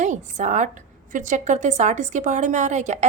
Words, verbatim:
नहीं साठ, फिर चेक करते साठ इसके पहाड़े में आ रहा है क्या।